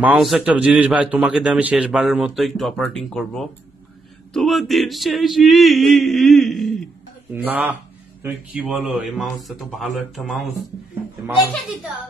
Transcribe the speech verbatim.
Mouse একটা জিনিস ভাই, তোমাকে দিয়ে আমি শেষবারের মতো একটু অপারেটিং করব। তোমার দিন শেষই না, তুমি কি বলো? এই মাউসটা তো ভালো একটা মাউস।